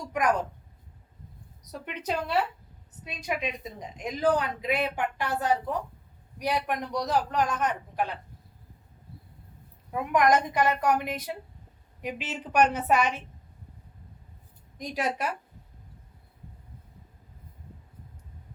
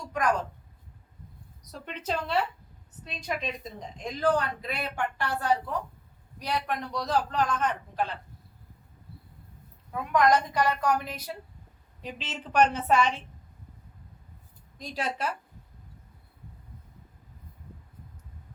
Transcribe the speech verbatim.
சூப்பராக வரும். ஸோ பிடிச்சவங்க ஸ்க்ரீன்ஷாட் எடுத்துருங்க. எல்லோ அண்ட் கிரே பட்டாஸாக இருக்கும். வியர் பண்ணும்போது அவ்வளோ அழகாக இருக்கும். கலர் ரொம்ப அழகு. கலர் காம்பினேஷன் எப்படி இருக்கு பாருங்க. சாரி நீட்டாக இருக்கா?